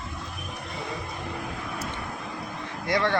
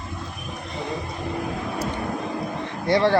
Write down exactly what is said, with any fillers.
हे बघा